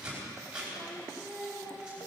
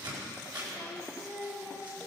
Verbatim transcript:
(no speech)